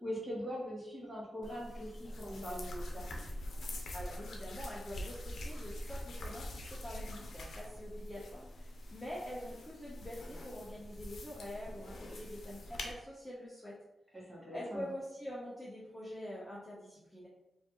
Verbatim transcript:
Ou est-ce qu'elles doivent suivre un programme précis quand on parle de ça? Alors évidemment, elles doivent respecter le socle commun fixé par le ministère, ça c'est obligatoire. Mais elles ont plus de liberté pour organiser les horaires ou intégrer des thèmes transverses si elles le souhaitent. Elles peuvent aussi euh, monter des projets euh, interdisciplinaires.